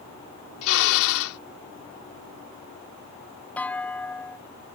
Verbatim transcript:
(no speech)